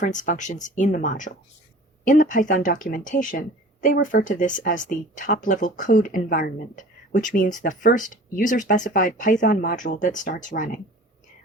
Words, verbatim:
reference functions in the module. In the Python documentation, they refer to this as the top-level code environment, which means the first user-specified Python module that starts running.